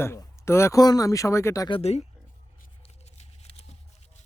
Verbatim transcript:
তো এখন আমি সবাইকে টাকা দেই।